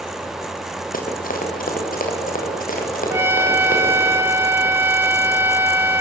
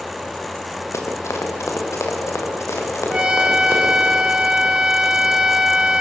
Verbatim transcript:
(no speech)